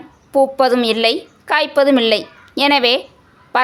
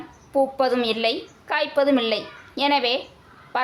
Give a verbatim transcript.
பூப்பதும் இல்லை, காய்ப்பதும் இல்லை. எனவே